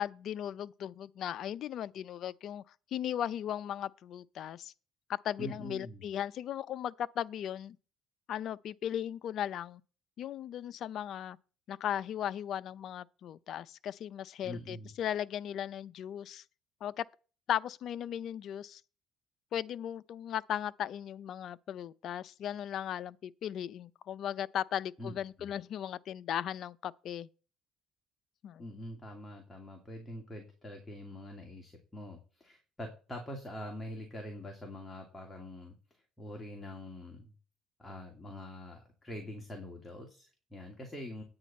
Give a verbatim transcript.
At dinurog-durog na ay hindi naman dinurog, yung hiniwa-hiwang mga prutas, katabi ng milk Mm. teahan. Siguro kung magkatabi yun, ano pipiliin ko na lang yung dun sa mga nakahiwa-hiwa ng mga prutas kasi mas healthy ta's Mm. nilalagyan nila ng juice. Pagkat tapos mo inumin yung juice, puwede mo 'tong ngata-ngatain yung mga prutas, gano'n na nga lang pipiliin ko. Kumbaga tatalikuran ko lang Mm. yung mga tindahan ng kape. Hmm. Mm, tama, tama. Puwedeng-puwede talaga yung mga naisip mo. At tapos, ah, mahilig ka rin ba sa mga parang uri ng, ah, mga craving sa noodles? 'Yan, kasi yung